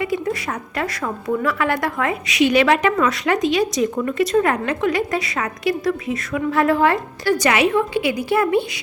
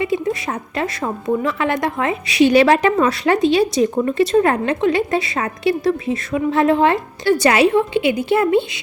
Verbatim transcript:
কিন্তু স্বাদটা সম্পূর্ণ আলাদা হয়। শিলে বাটা মশলা দিয়ে যে কোনো কিছু রান্না করলে তার স্বাদ কিন্তু ভীষণ ভালো হয়। তো যাই হোক, এদিকে আমি